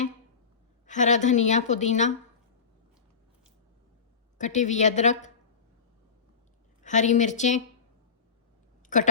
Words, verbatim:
हरा धनिया, पुदीना, कटी हुई अदरक, हरी मिर्चें,